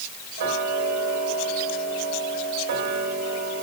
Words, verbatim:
(no speech)